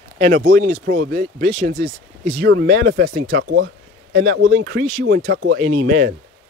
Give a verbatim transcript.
and avoiding his prohibitions is, is you're manifesting taqwa, and that will increase you in taqwa and iman.